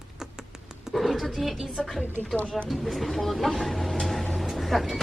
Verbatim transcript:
І тут є і закритий теж, якщо холодно. Так,